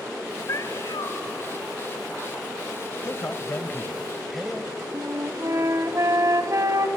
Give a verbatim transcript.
Look up Zenki. Hail.